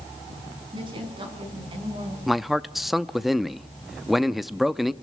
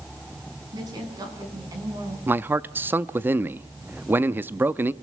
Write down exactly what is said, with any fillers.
My heart sunk within me, when in his broken